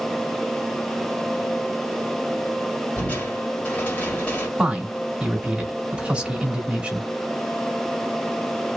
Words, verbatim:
Fine, he repeated, with husky indignation.